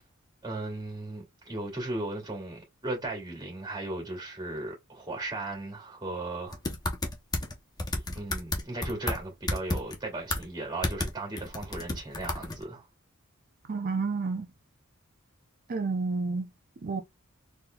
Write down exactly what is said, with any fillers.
嗯，有就是有那种热带雨林，还有就是火山和嗯，应该就这两个比较有代表性意义，然后就是当地的风土人情那样子。嗯嗯，我